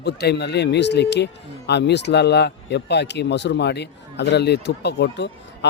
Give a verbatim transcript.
ಹಬ್ಬದ ಟೈಮ್ನಲ್ಲಿ ಮೀಸಲಿಕ್ಕಿ ಆ ಮೀಸಲೆಲ್ಲ ಎಪ್ಪ ಹಾಕಿ ಮೊಸರು ಮಾಡಿ ಅದರಲ್ಲಿ ತುಪ್ಪ ಕೊಟ್ಟು